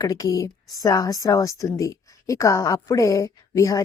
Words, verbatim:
అక్కడికి సహస్ర వస్తుంది. ఇక అప్పుడే విహారీ